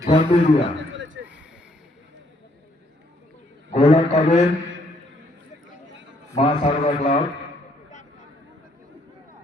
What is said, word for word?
Cornelia গোলাপ পাবেন মা সারদা ক্লাব।